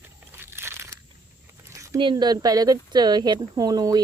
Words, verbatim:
นี่เดินไปแล้วก็เจอเห็ดหูหนู